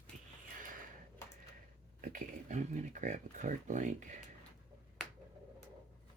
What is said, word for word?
Okay, I'm going to grab a card blank.